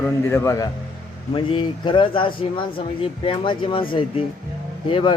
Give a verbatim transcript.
करून दिलं बघा. म्हणजे खरंच अशी माणसं म्हणजे प्रेमाची माणसं आहेत ती. हे बघा